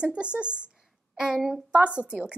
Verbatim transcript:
photosynthesis and fossil fuel